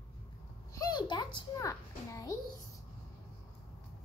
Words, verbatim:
Hey, that's not nice.